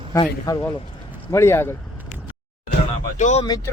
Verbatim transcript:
હા સારું હાલો મળીએ આગળ. તો મિત્રો